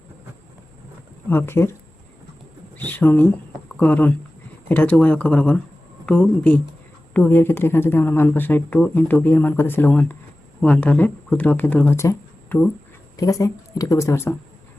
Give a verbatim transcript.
অক্ষের সমীকরণ, এটা হচ্ছে ওয়াই অক্ষ বরাবর টু বি। টু বি এর ক্ষেত্রে এখানে যদি আমরা মান বসাই, টু ইন্টু বি এর মান কত ছিল ওয়ান ওয়ান, তাহলে ক্ষুদ্র অক্ষের দৈর্ঘ্য হচ্ছে টু। ঠিক আছে, এটা কি বুঝতে পারছো?